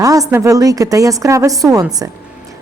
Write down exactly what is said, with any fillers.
Ясне, велике та яскраве сонце.